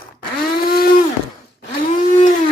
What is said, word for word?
(no speech)